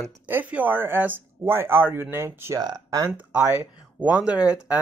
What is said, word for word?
If you are asked why are you named Chia, and I wonder it and